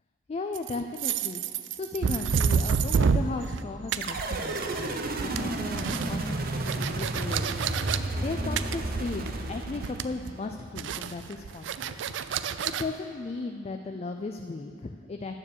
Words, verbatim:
Yeah, yeah, definitely. So see, Nancy, uh, no matter how strong a connection is, no matter how honest the relationship is, there comes a stage every couple must face, and that is conflict. It doesn't mean that the love is weak. It